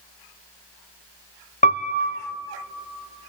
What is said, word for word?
(no speech)